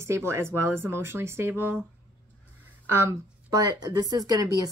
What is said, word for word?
stable as well as emotionally stable. Um, but this is going to be a